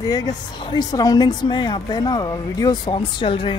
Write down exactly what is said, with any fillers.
ये कि सारी सराउंडिंग्स में यहाँ पे ना वीडियो सॉन्ग्स चल रहे हैं।